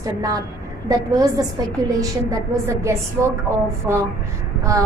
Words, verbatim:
or not. That was the speculation, that was the guesswork of uh, uh,